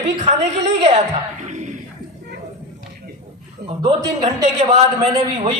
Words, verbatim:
भी खाने के लिए गया था। दो तीन घंटे के बाद मैंने भी वही